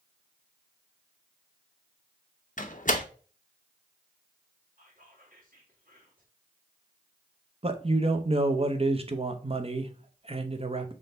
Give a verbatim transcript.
But you don't know what it is to want money and in a rapid